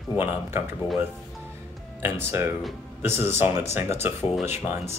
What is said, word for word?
one I'm comfortable with. And so this is a song that's saying that's a foolish mindset.